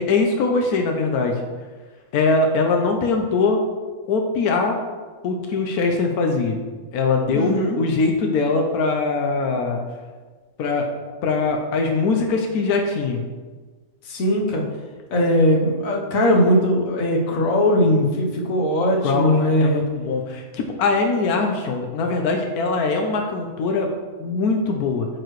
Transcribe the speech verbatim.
é isso que eu gostei, na verdade. É, ela não tentou copiar o que o Chester fazia. Ela deu uhum. o jeito dela para para as músicas que já tinha. Sim, cara. É, cara, muito é, Crawling ficou ótimo. Crawling é muito bom. Tipo, a Amy Armstrong, na verdade, ela é uma cantora muito boa.